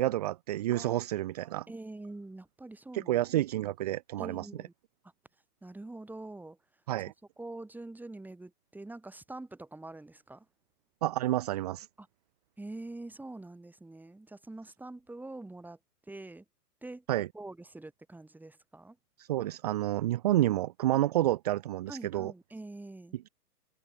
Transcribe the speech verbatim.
宿があって、ユースホステルみたいな、ええ、やっぱりそう結構なんですね。安い金額で泊まれますね。うん。あ、なるほど。じゃあはい。そこを順々に巡って、なんかスタンプとかもあるんですか？あ、あります、あります。あ、へえ、そうなんですね。じゃあそのスタンプをもらって、で、はい。ゴールするって感じですか？そうです。あの、日本にも熊野古道ってあると思うんですはいけど、はい。ええ